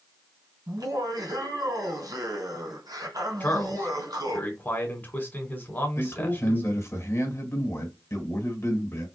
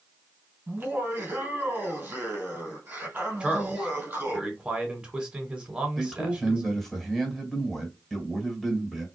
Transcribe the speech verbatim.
Why, hello there, and Charles, welcome. Very quiet and twisting his long they mustache. They told him that if the hand had been wet, it would have been bent